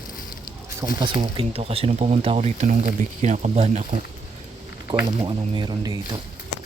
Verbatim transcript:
gusto kong pasukin to kasi nung pumunta ako dito nung gabi kinakabahan ako. Hindi ko alam mo anong meron dito.